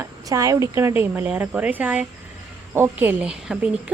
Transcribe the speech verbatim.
ചായ കുടിക്കണ ടൈമല്ലേ, ഏറെക്കുറെ ചായ ഓക്കെ അല്ലേ. അപ്പോൾ എനിക്ക്